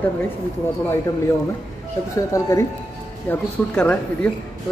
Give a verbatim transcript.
थोड़ा थोड़ा आइटम लिया हूँ मैं, कुछ साल करीब याकूब शूट कर रहा है वीडियो।